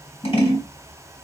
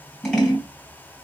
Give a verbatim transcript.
(no speech)